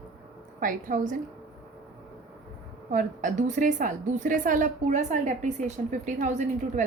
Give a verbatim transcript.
five thousand, और दूसरे साल दूसरे साल अब पूरा साल depreciation fifty thousand into twelve